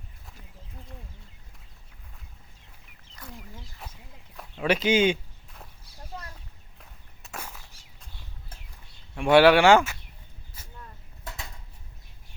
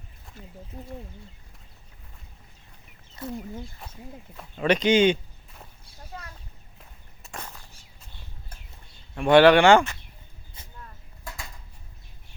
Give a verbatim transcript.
ওটা কি ভয় লাগে না?